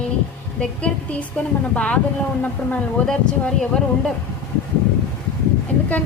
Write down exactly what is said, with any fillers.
దగ్గరికి తీసుకొని మన బాధల్లో ఉన్నప్పుడు మనల్ని ఓదార్చేవారు ఎవరు ఉండరు. ఎందుకంటే